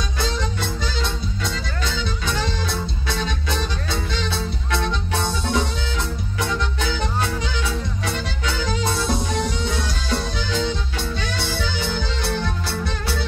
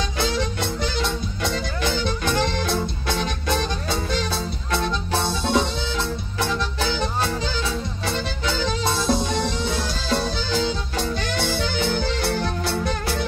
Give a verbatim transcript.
(no speech)